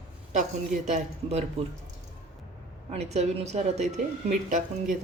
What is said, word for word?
टाकून घेत आहे भरपूर आणि चवीनुसार आता इथे मीठ टाकून घेत